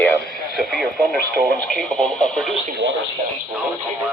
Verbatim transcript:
Severe thunderstorms capable of producing water spouts will